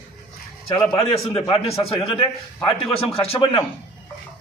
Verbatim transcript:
చాలా బాధ చేస్తుంది పార్టీని సస్పెండ్, ఎందుకంటే పార్టీ కోసం కష్టపడినాం.